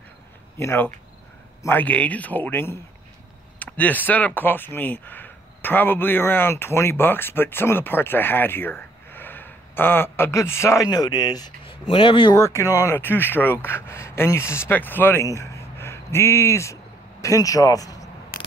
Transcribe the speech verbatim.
You know, my gauge is holding. This setup cost me probably around twenty bucks, but some of the parts I had here. Uh, a good side note is, whenever you're working on a two-stroke and you suspect flooding, these pinch-off